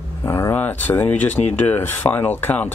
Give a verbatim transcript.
Alright, so then we just need to do a final count